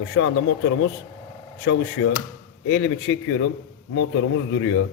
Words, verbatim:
Şu anda motorumuz çalışıyor. Elimi çekiyorum. Motorumuz duruyor.